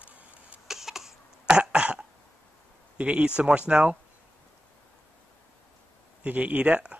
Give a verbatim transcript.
You gonna eat some more snow? You gonna eat it?